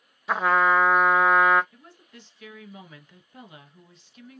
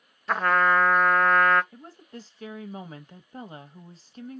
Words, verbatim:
It was at this very moment that Bellah, who was skimming